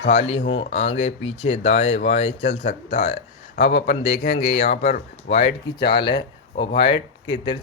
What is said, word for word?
खाली हूँ, आगे पीछे दाएं बाएं चल सकता है। अब अपन देखेंगे यहाँ पर वाइट की चाल है और वाइट के